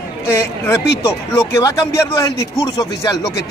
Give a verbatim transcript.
Eh, repito, lo que va a cambiar no es el discurso oficial, lo que